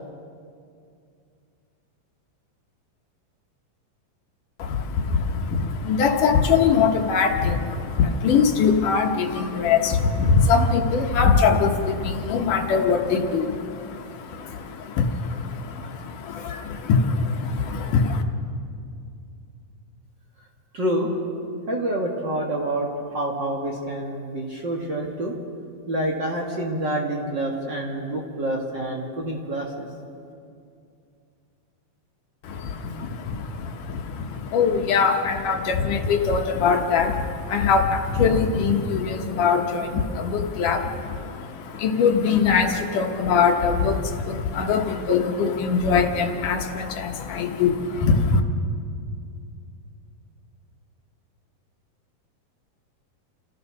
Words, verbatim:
That's actually not a bad thing. At least you are getting rest. Some people have trouble sleeping no matter what they do. True. Have you ever thought about how hobbies can be social too? Like I have seen gardening clubs and book clubs and cooking classes. Oh, yeah, I have definitely thought about that. I have actually been curious about joining a book club. It would be nice to talk about the books with other people who enjoy them as much as I do.